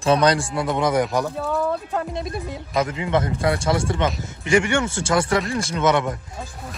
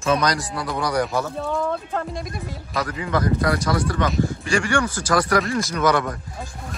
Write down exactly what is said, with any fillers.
Tamam, aynısından da buna da yapalım. Ya bir tane binebilir miyim? Hadi bin bakayım, bir tane çalıştır bak. Bir de biliyor musun, çalıştırabilir misin şimdi bu arabayı? Aşkım.